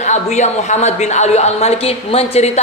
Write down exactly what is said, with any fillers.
Abuya Muhammad bin Alwi al-Maliki menceritakan